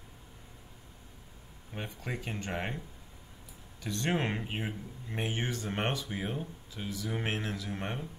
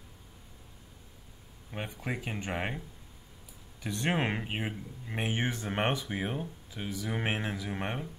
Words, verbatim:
left click and drag. To zoom, you may use the mouse wheel to zoom in and zoom out.